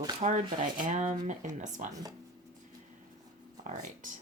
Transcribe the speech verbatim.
card, but I am in this one. All right.